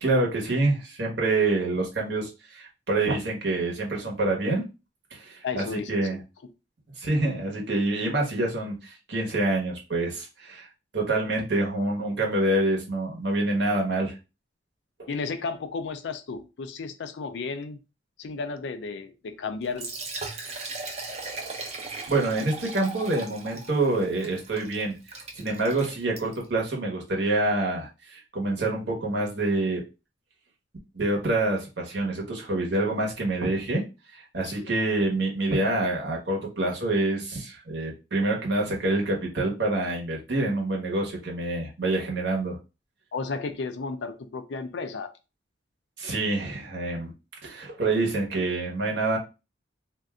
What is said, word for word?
Claro que sí, siempre los cambios por ahí dicen que siempre son para bien, Ah, eso así dicen, sí. que sí, así que y más si ya son quince años, pues totalmente un, un cambio de aires no, no viene nada mal. Y en ese campo, ¿cómo estás tú? Tú sí estás como bien sin ganas de, de, de cambiar. Bueno, en este campo de momento eh, estoy bien. Sin embargo, sí, a corto plazo me gustaría comenzar un poco más de, de otras pasiones, de otros hobbies, de algo más que me deje. Así que mi, mi idea a, a corto plazo es, eh, primero que nada, sacar el capital para invertir en un buen negocio que me vaya generando. O sea, que quieres montar tu propia empresa. Sí, eh, por ahí dicen que no hay nada